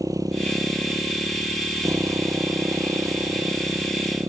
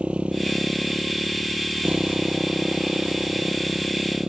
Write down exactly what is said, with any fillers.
(no speech)